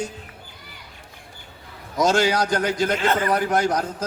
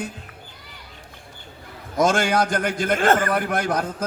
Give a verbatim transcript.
और यहाँ जिले जिले के प्रभारी भाई भारत